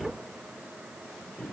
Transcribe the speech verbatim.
(no speech)